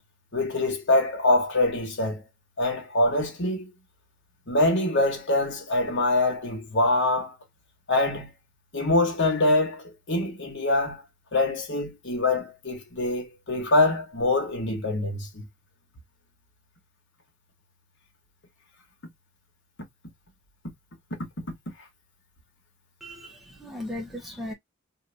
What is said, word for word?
with respect of tradition. And honestly, many Westerns admire the warmth and emotional depth in India friendship even if they prefer more independency. Uh, that is right.